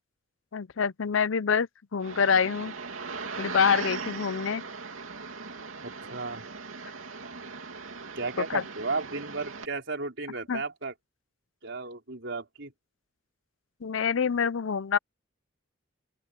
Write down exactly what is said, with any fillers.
अच्छा अच्छा, मैं भी बस घूम कर आई हूँ। थोड़ी बाहर गई थी घूमने। अच्छा। क्या तो क्या थक करते हो आप दिन भर, कैसा रूटीन रहता है आपका? क्या हॉबीज है आपकी? मेरी मेरे को घूमना